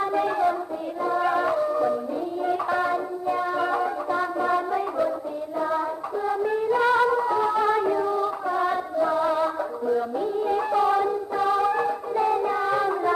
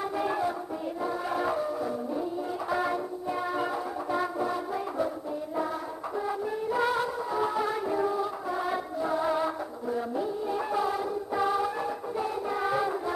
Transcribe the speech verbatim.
มี